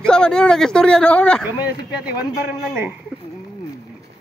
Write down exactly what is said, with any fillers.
Sama dia udah istorya doang. Gamay si Piati, one bar lang eh.